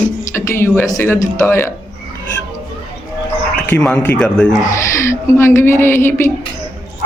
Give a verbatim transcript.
ਅੱਗੇ U S A ਦਾ ਦਿੱਤਾ ਹੋਇਆ। ਕੀ ਮੰਗ ਕੀ ਕਰਦੇ ਜੀ? ਮੰਗ ਵੀਰੇ ਇਹੀ ਵੀ